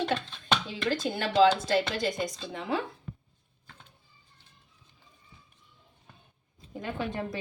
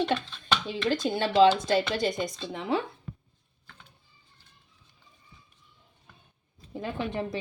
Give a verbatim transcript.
ఇంకా ఇవి కూడా చిన్న బాల్స్ టైప్లో చేసేసుకుందాము. ఇలా కొంచెం